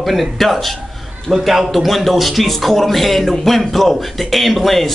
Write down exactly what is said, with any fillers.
in the Dutch. Look out the window, streets cold, I'm hearing the wind blow. The ambulance